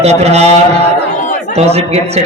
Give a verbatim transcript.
प्रहार तौसीफ गिफ्ट से